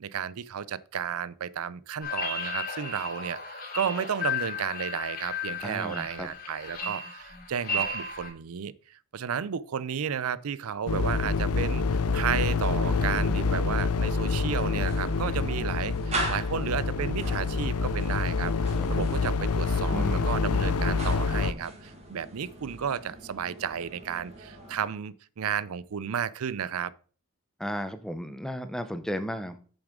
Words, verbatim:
ในการที่เขาจัดการไปตามขั้นตอนนะครับซึ่งเราเนี่ยก็ไม่ต้องดำเนินการใดๆครับเพียงอาแค่เอารายครับงานไปแล้วก็แจ้งบล็อกบุคคลนี้เพราะฉะนั้นบุคคลนี้นะครับที่เขาแบบว่าอาจจะเป็นภัยต่อการที่แบบว่าใน Social เนี่ยครับก็จะมีหลายหลายคนหรืออาจจะเป็นมิจฉาชีพก็เป็นได้ครับระบบก็จะไปตรวจสอบแล้วก็ดำเนินการต่อให้ครับแบบนี้คุณก็จะสบายใจในการทำงานของคุณมากขึ้นนะครับอาครับผมน่าน่าสนใจมาก